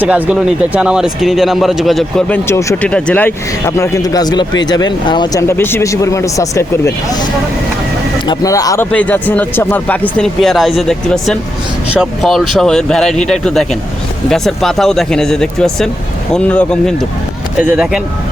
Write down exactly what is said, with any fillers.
গাছগুলো নিতে চান আমার স্ক্রিনে দেওয়া নাম্বারে যোগাযোগ করবেন। চৌষট্টিটা জেলায় আপনারা কিন্তু গাছগুলো পেয়ে যাবেন। আর আমার চ্যানেলটা বেশি বেশি পরিমাণে সাবস্ক্রাইব করবেন। আপনারা আরও পেয়ে যাচ্ছেন হচ্ছে আপনার পাকিস্তানি পেয়ারা, এই যে দেখতে পাচ্ছেন সব ফল সহ এর ভ্যারাইটিটা একটু দেখেন, গাছের পাতাও দেখেন, এই যে দেখতে পাচ্ছেন অন্যরকম কিন্তু, এই যে দেখেন